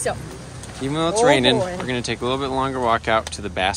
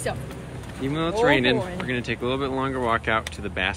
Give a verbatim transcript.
So, even though it's oh raining, boy. We're going to take a little bit longer walk out to the Bass